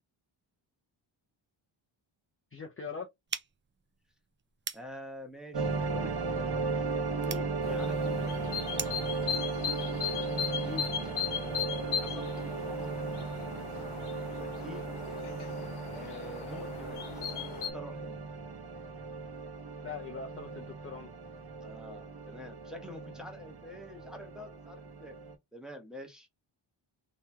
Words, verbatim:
مفيش اختيارات؟ آه ماشي. لا يبقى اصابة الدكتور عمر. اه تمام، شكلي ما كنتش عارف ايه، مش عارف ده بس عارف ده. تمام ماشي.